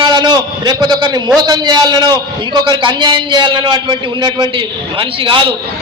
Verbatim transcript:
లేకపోతే ఒకరిని మోసం చేయాలనో ఇంకొకరికి అన్యాయం చేయాలనో అటువంటి ఉన్నటువంటి మనిషి కాదు.